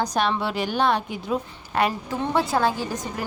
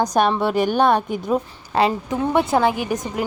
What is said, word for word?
ಸಾಂಬಾರು ಎಲ್ಲ ಹಾಕಿದ್ರು ಆ್ಯಂಡ್ ತುಂಬ ಚೆನ್ನಾಗಿ ಡಿಸಿಪ್ಲಿನ್